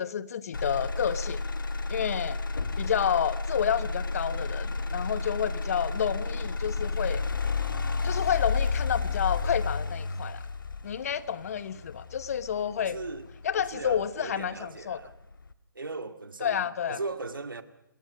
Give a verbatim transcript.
是自己的个性，因为比较自我要求比较高的人，然后就会比较容易，就是会，就是会容易看到比较匮乏的那一块啦。你应该懂那个意思吧？就所以说会，要不然其实我是还蛮享受的。因为我本身对啊对啊，可是我本身没有